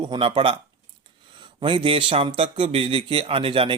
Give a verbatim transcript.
होना पड़ा। वहीं देर शाम तक बिजली के आने जाने